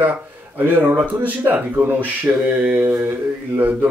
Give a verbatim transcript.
avevano la curiosità di conoscere il